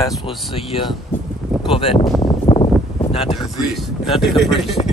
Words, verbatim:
was the uh, Corvette, not the Caprice, not the Caprice.